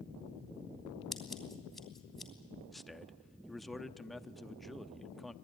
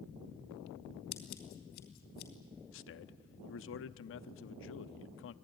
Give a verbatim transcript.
Instead, he resorted to methods of agility and continuity.